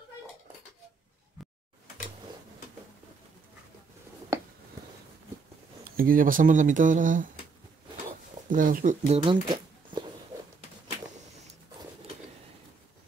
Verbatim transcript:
Aquí ya pasamos la mitad de la, de la, de la planta.